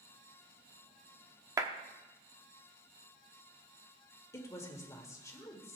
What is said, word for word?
It was his last chance.